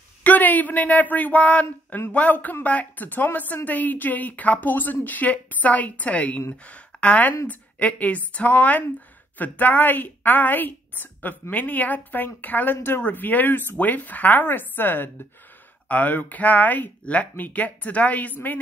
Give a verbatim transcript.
Good evening everyone, and welcome back to Thomas and E G Couples and Ships eighteen. And it is time for day eight of mini advent calendar reviews with Harrison. Okay, let me get today's mini